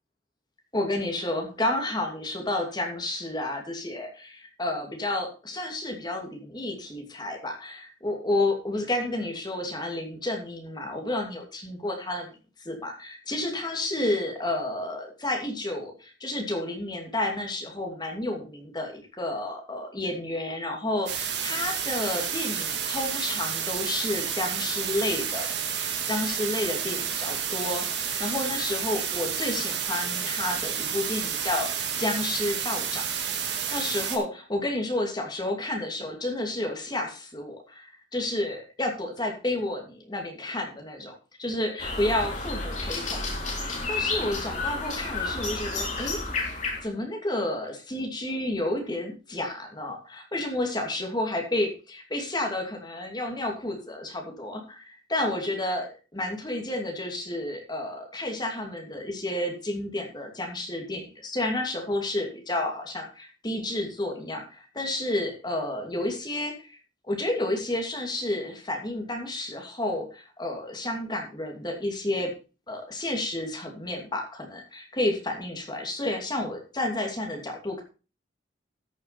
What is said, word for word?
我跟你说，刚好你说到僵尸啊这些，呃，比较算是比较灵异题材吧。我我我不是刚跟你说我喜欢林正英嘛？我不知道你有听过他的名字吗？其实他是呃，在一九就是九零年代那时候蛮有名的一个呃演员，然后他的电影通常都是僵尸类的，僵尸类的电影比较多。然后那时候我最喜欢他的一部电影叫《僵尸道长》。那时候我跟你说，我小时候看的时候真的是有吓死我，就是要躲在被窝里那边看的那种，就是不要父母陪同。但是我长大后看的时候，我就觉得，哎，怎么那个 C G 有一点假呢？为什么我小时候还被被吓得可能要尿裤子了，差不多？但我觉得蛮推荐的，就是呃看一下他们的一些经典的僵尸电影。虽然那时候是比较好像低制作一样，但是呃有一些，我觉得有一些算是反映当时候呃香港人的一些呃现实层面吧，可能可以反映出来。虽然像我站在现在的角度